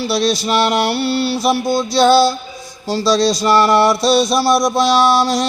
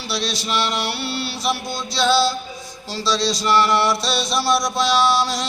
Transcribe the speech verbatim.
तगे स्नानं सम्पूज्य ओं तगे स्नानार्थे समर्पयामि।